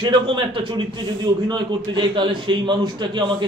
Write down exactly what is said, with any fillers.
সেরকম একটা চরিত্রে যদি অভিনয় করতে যাই তাহলে সেই মানুষটাকে আমাকে